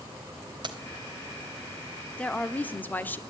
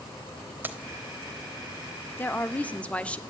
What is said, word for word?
There are reasons why she